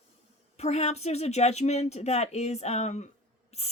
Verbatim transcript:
perhaps there's a judgment that is um,